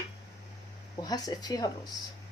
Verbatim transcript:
وهسقط فيها الرز.